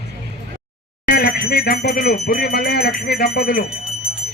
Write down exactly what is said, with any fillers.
లక్ష్మీ దంపతులు బుర్రి మల్లయ్య లక్ష్మీ దంపతులు